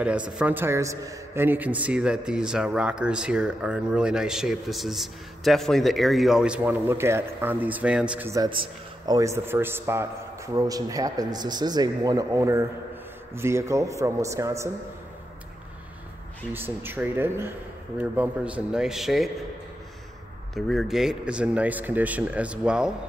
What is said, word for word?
as the front tires, and you can see that these uh, rockers here are in really nice shape. This is definitely the area you always want to look at on these vans, because that's always the first spot corrosion happens. This is a one owner vehicle from Wisconsin. Recent trade-in. Rear bumper's in nice shape. The rear gate is in nice condition as well.